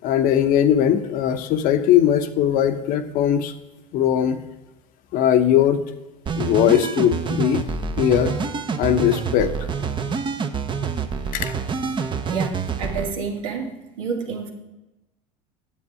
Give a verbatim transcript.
and engagement. Uh, society must provide platforms from uh, youth voice to be heard and respect. Yeah, at the same time, youth in